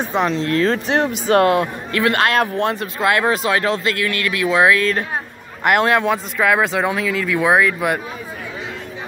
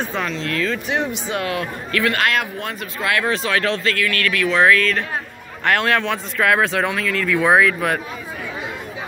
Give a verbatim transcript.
on YouTube, so even I have one subscriber, so I don't think you need to be worried. I only have one subscriber, so I don't think you need to be worried, but